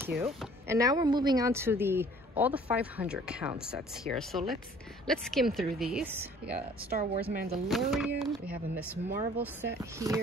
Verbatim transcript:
cute. And now we're moving on to the all the five hundred count sets here. So let's let's skim through these. We got Star Wars Mandalorian. We have a Miss Marvel set here.